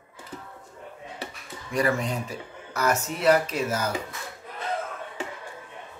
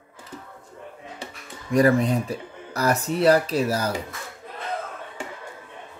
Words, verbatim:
Miren mi gente, así ha quedado.